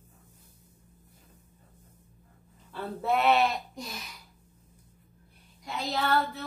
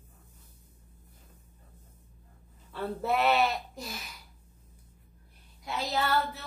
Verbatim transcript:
I'm back. How y'all doing?